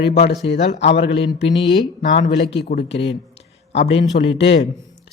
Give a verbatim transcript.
வழிபாடு செய்தால் அவர்களின் பிணியை நான் விலக்கி கொடுக்கிறேன் அப்படின்னு சொல்லிட்டு